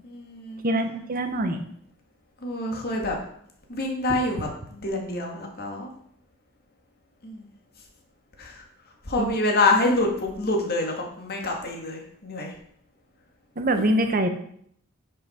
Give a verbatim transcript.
ทีละทีละหน่อยเออเคยแบบวิ่งได้อยู่แบบเดือนเดียวแล้วก็พอมีเวลาให้หลุดปุ๊บหลุดเลยแล้วก็ไม่กลับไปอีกเลยเหนื่อยแล้วแบบวิ่งได้ไกล